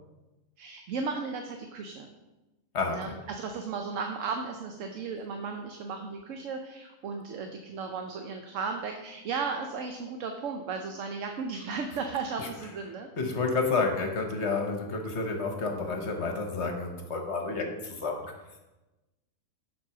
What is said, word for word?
Wir machen in der Zeit die Küche, Ah, ne? okay. Also, das ist immer so nach dem Abendessen ist der Deal, mein Mann und ich, wir machen die Küche und, äh, die Kinder räumen so ihren Kram weg. Ja, ist eigentlich 'n guter Punkt, weil so seine Jacken, die bleiben nachher da, wo Ich sie sind, ne? ich wollte grad sagen, er könnte ja du könntest ja den Aufgabenbereich erweitern, sagen: „Und räum mal alle Jacken zusammen.“